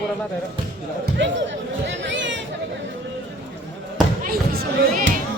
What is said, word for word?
Ay,